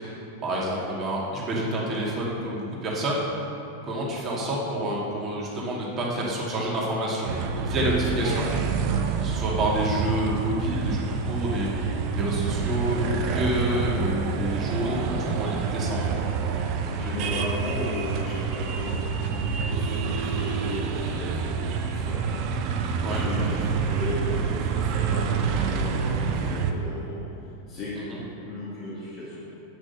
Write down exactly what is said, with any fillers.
Par exemple, ben, j'imagine tu as un téléphone comme beaucoup de personnes. Comment tu fais en sorte pour, heu, pour, heu, justement ne pas te faire surcharger d'informations via les notifications? Que ce soit par des jeux mobiles, des jeux tout court, des des réseaux sociaux, que des journaux, comment limiter ça en fait? Ouais. C'est Mmh mh. que je bloque les notifications.